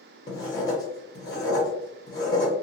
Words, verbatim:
(no speech)